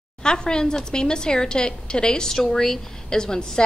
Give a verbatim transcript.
Hi friends, it's me, Miss Heretic. Today's story is when